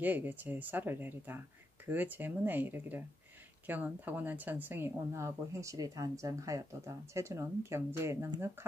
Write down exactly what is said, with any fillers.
그에게 제사를 내리다. 그 제문에 이르기를 경은 타고난 천성이 온화하고 행실이 단정하였도다. 재주는 경제에 넉넉하고